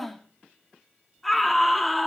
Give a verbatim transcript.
(no speech)